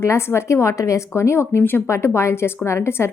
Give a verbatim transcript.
glass వరకు water వేసుకొని ఒక నిమిషం పాటు బాయిల్ చేసుకున్నారంటే సరి